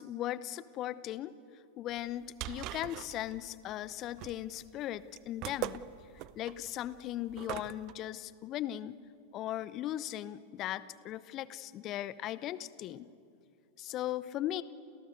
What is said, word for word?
worth supporting when you can sense a certain spirit in them, like something beyond just winning or losing that reflects their identity. So for me,